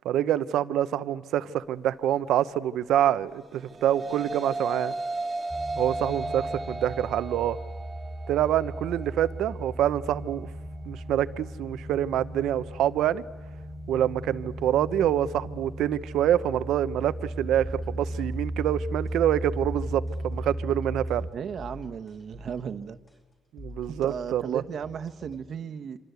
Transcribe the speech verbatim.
فرجع لصاحبه لقى صاحبه مسخسخ من الضحك وهو متعصب وبيزعق. انت شفتها وكل الجامعه سامعاه. هو صاحبه مسخسخ من الضحك راح قال له اه. طلع بقى ان كل اللي فات ده هو فعلا صاحبه مش مركز ومش فارق مع الدنيا او صحابه يعني. ولما كانت وراه دي هو صاحبه تنك شويه فمرضى ما لفش للاخر فبص يمين كده وشمال كده وهي كانت وراه بالظبط فما خدش باله منها فعلا. ايه يا عم الهبل ده بالظبط. والله خلتني يا عم احس ان في